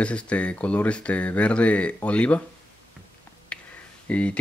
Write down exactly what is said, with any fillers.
Es este color este verde oliva y